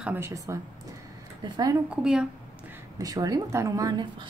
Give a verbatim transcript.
חמש עשרה. לפנינו קוביה, ושואלים אותנו מה הנפח